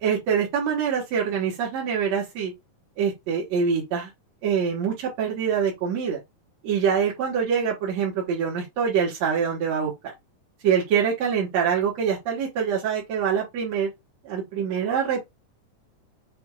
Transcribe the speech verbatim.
Este, de esta manera, si organizas la nevera así, este, evitas eh, mucha pérdida de comida. Y ya él cuando llega, por ejemplo, que yo no estoy, ya él sabe dónde va a buscar. Si él quiere calentar algo que ya está listo, ya sabe que va a la primer, al primera